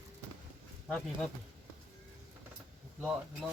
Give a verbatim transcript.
มาพี่มาพี่รอรอ